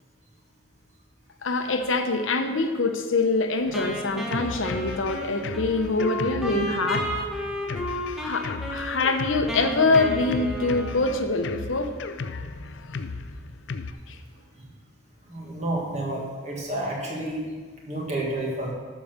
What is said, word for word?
Uh, exactly, and we could still enjoy some sunshine without it being overwhelming hard. Ha- have you ever been to Portugal before? No, never. It's actually new territory for